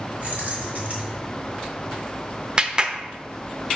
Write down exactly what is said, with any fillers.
(no speech)